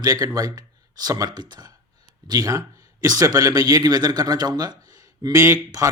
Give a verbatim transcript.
Black and white समर्पित था। जी हाँ, इससे पहले मैं ये निवेदन करना चाहूँगा, मेक भारत